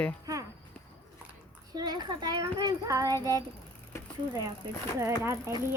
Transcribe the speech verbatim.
Ha. Şuraya kadar bakayım kahvede. Şuraya yapayım. Şuraya deliye.